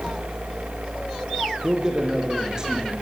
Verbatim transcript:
Go get another one.